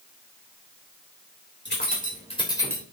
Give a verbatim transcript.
(no speech)